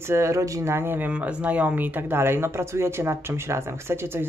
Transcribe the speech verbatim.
rodzina, nie wiem, znajomi i tak dalej, no pracujecie nad czymś razem, chcecie coś